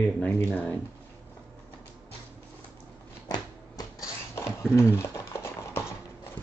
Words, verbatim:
of ninety-nine.